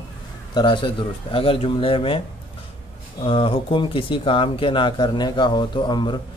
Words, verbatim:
तरह से दुरुस्त है। अगर जुमले में हुक्म किसी काम के ना करने का हो तो अम्र